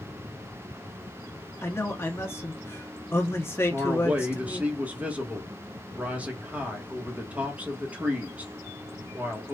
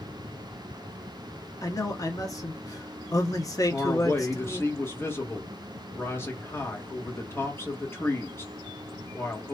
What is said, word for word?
I know I mustn't only say to us. Far away, the sea was visible, rising high over the tops of the trees, while